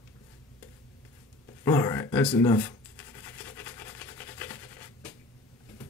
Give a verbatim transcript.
All right, that's enough.